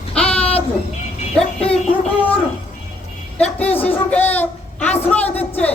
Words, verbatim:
আজ একটি কুকুর একটি শিশুকে আশ্রয় দিচ্ছে।